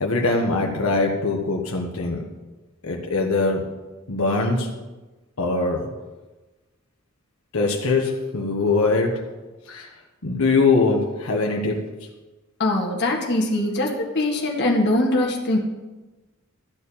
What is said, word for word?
Every time I try to cook something, it either burns or tastes weird. Do you have any tips? Oh, that's easy. Just be patient and don't rush things.